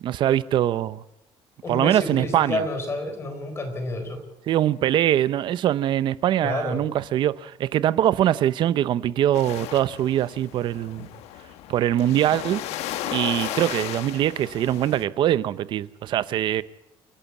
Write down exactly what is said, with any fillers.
No se ha visto, por Un lo menos Messi en España. Cristiano, ¿sabes? No, nunca han tenido eso. Sí, un Pelé, no, eso en, en España Claro. nunca se vio. Es que tampoco fue una selección que compitió toda su vida así por el, por el Mundial. Y creo que en dos mil diez que se dieron cuenta que pueden competir. O sea, se